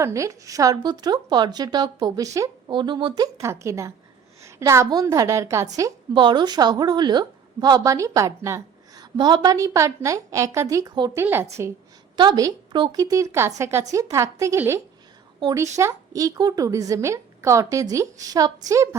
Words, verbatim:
অরণ্যের সর্বত্র পর্যটক প্রবেশের অনুমতি থাকে না। রাবণধারার কাছে বড় শহর হল ভবানীপাটনা। ভবানীপাটনায় একাধিক হোটেল আছে, তবে প্রকৃতির কাছাকাছি থাকতে গেলে ওড়িশা ইকো ট্যুরিজমের কটেজই সবচেয়ে